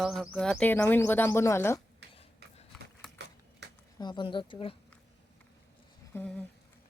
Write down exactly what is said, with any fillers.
ते नवीन गोदाम बनवून आलं आपण जाऊ तिकडं.